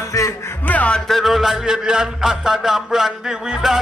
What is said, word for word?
Brandy. Me I tell you like Lady and Asada and Brandy with that.